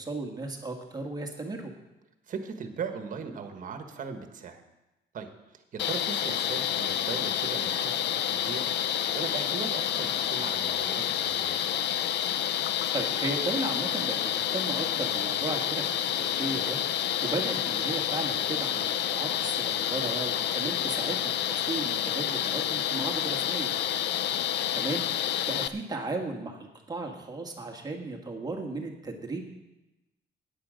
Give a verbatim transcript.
يوصلوا لناس أكتر ويستمروا. فكرة البيع أونلاين أو المعارض فعلا بتساعد. طيب يا ترى في سياسات أو مبادئ كده بتخفف التقدير ولا الاعتماد أكتر بيكون على المعلومات الفنية؟ طيب هي الدولة عامةً بقت بتهتم أكتر بموضوع كده التسويقية ده، وبدأت إن هي تعمل كده على المشروعات الصغيرة وكمان تساعدها في تسويق المنتجات بتاعتهم في معارض رسمية، كمان بقى في تعاون مع القطاع الخاص عشان يطوروا من التدريب